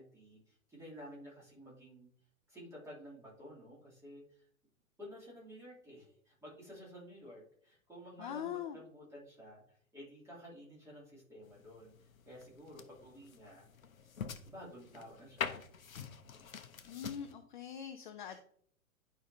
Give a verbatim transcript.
kinailangan niya kasing maging kasing tatag ng bato, no? Kasi punta siya ng New York eh. Mag-isa siya sa New York. Kung magmamaglambutan siya, eh di kakainin siya ng sistema doon. Kaya siguro pag uwi niya, bagong tao na siya. Mm, okay. So na